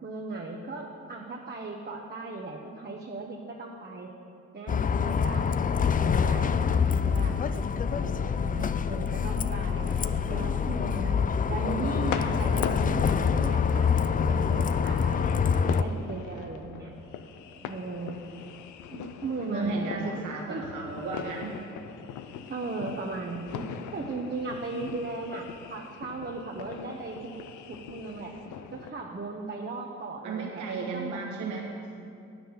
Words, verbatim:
เมืองไหนก็อ่ะถ้าไปเกาะใต้ใหญ่ๆก็ไครสต์เชิร์ชเนี่ยก็ต้องไปนะOuais, c'est très pas aussi. ก็ต้องไปแล้วยิ่งเมืองเมืองแห่งการศึกษาต่างหากเพราะว่างั้นเออประมาณแต่จริงๆอ่ะไปนิวซีแลนด์อ่ะขับเช่ารถขับรถได้ไปทุกเมืองแหละก็ขับวนไปรอบเกาะมันไม่ไกลกันมากใช่ไหม